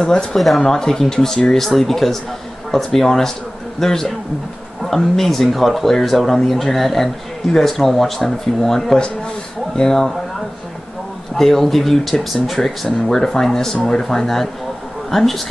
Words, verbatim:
Let's Play that I'm not taking too seriously because, let's be honest, there's amazing C O D players out on the internet, and you guys can all watch them if you want, but, you know, they'll give you tips and tricks and where to find this and where to find that. I'm just